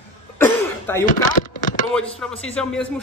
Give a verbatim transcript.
Tá aí o carro, como eu disse pra vocês, é o mesmo